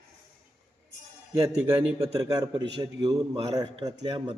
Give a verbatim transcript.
या तिघांनी पत्रकार परिषद घेऊन महाराष्ट्रातल्या